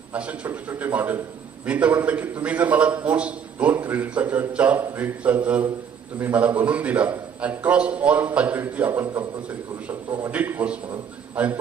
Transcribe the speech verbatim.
असे छोटे छोटे मॉडेल. मी तर म्हटलं की तुम्ही जर मला कोर्स दोन क्रेडिटचा किंवा चार क्रेडिटचा जर तुम्ही मला बनवून दिला अक्रॉस ऑल फॅकल्टी आपण कंपल्सरी करू शकतो ऑडिट कोर्स म्हणून. आणि